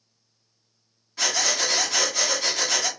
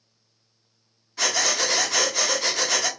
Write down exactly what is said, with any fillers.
(no speech)